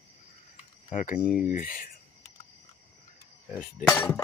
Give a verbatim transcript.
I can use S D.